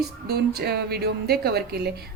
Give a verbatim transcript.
दोन व्हिडिओमध्ये कव्हर केले.